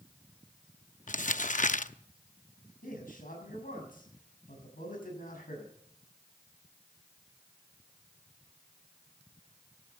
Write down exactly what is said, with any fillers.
He had shot her once, but the bullet did not hurt.